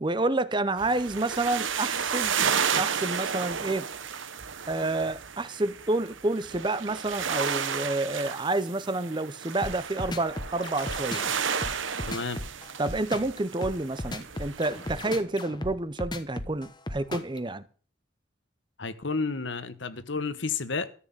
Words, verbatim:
ويقول لك انا عايز مثلا احسب احسب مثلا ايه آه، احسب طول طول السباق مثلا، او آه، عايز مثلا لو السباق ده فيه اربع اربع شويه. تمام. طب انت ممكن تقول لي مثلا، انت تخيل كده البروبلم سولفنج هيكون هيكون ايه يعني؟ هيكون انت بتقول في سباق